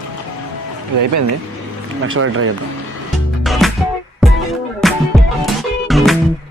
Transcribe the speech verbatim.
ఇది అయిపోయింది, next try చేద్దాం.